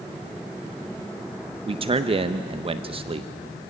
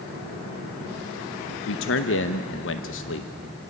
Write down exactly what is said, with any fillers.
We turned in and went to sleep.